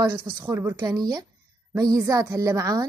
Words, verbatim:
واجد في الصخور البركانية. ميزاتها اللمعان